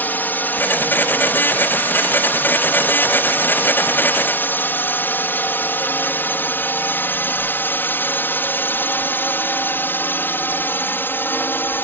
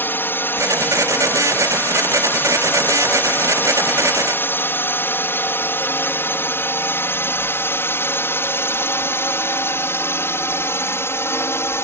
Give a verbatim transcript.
(no speech)